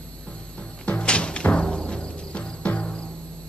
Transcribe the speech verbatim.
(no speech)